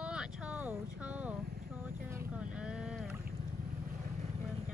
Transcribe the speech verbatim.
โชว์โชว์โชว์เชิงก่อนเออเชิง